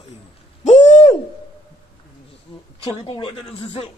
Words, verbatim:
不，处理够了，这这这